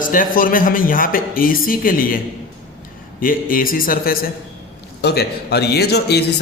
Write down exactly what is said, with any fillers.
step four में हमें यहाँ पे ए सी के लिए ये ए सी सरफेस है, ओके, और ये जो ए सी